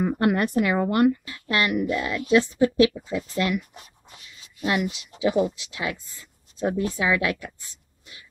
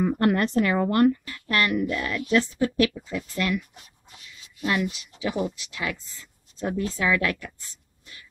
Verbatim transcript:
and that's a narrow one, and uh, just put paper clips in and to hold tags. So these are die cuts.